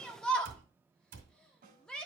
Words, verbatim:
me alone!